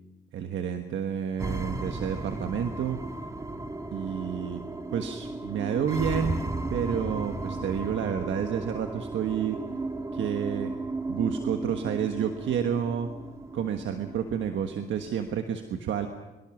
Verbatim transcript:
el gerente de, de ese departamento y pues me ha ido bien, pero pues te digo la verdad, desde hace rato estoy que busco otros aires. Yo quiero comenzar mi propio negocio, entonces siempre que escucho algo